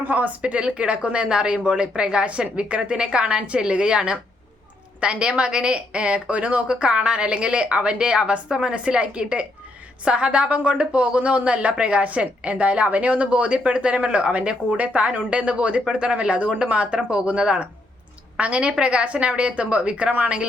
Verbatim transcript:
ഹോസ്പിറ്റലിൽ കിടക്കുന്നു എന്നറിയുമ്പോൾ പ്രകാശൻ വിക്രത്തിനെ കാണാൻ ചെല്ലുകയാണ്. തൻ്റെ മകന് ഒരു നോക്ക് കാണാൻ അല്ലെങ്കിൽ അവൻ്റെ അവസ്ഥ മനസ്സിലാക്കിയിട്ട് സഹതാപം കൊണ്ട് പോകുന്ന ഒന്നല്ല പ്രകാശൻ. എന്തായാലും അവനെ ഒന്ന് ബോധ്യപ്പെടുത്തണമല്ലോ, അവൻ്റെ കൂടെ താൻ ഉണ്ടെന്ന് ബോധ്യപ്പെടുത്തണമല്ലോ, അതുകൊണ്ട് മാത്രം പോകുന്നതാണ്. അങ്ങനെ പ്രകാശൻ അവിടെ എത്തുമ്പോൾ വിക്രമാണെങ്കിൽ